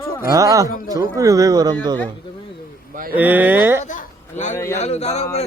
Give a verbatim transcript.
હા છોકરીઓ ભેગો રમતો હતો એ